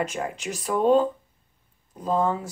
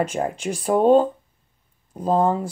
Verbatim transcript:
project. Your soul longs